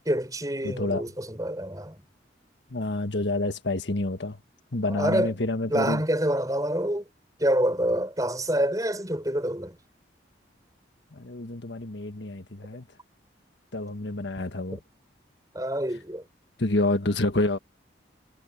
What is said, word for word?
तिरछी थोड़ा नूडल्स पसंद आता है ना। आ, जो ज़्यादा स्पाइसी नहीं होता। बनाने अरे में फिर हमें पूरी। प्लान कैसे बना था हमारा वो, क्या हुआ था, क्लासेस से आए थे ऐसे छुट्टी पे थे। अरे उस दिन तुम्हारी मेड नहीं आई थी शायद, तब हमने बनाया था वो। हाँ ये किया। क्योंकि और दूसरा कोई